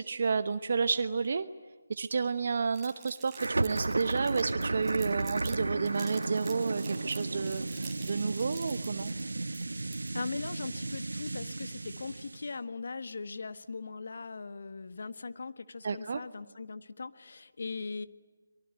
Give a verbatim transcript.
Tu as donc tu as lâché le volley et tu t'es remis à un autre sport que tu connaissais déjà ou est-ce que tu as eu, heu, envie de redémarrer de zéro, heu, quelque chose de de nouveau ou comment? Un mélange un petit peu de tout parce que c'était compliqué à mon âge. J'ai à ce moment-là, heu, vingt-cinq ans, quelque chose comme ça, D'accord. vingt-cinq-vingt-huit ans et